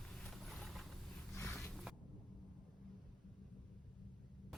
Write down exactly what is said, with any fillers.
(no speech)